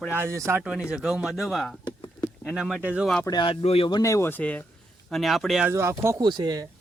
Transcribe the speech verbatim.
આપણે આ જે સાટવાની છે ઘઉંમાં દવા, એના માટે જો આપણે આ ડોયો બનાવ્યો છે અને આપણે આ જો આ ખોખું છે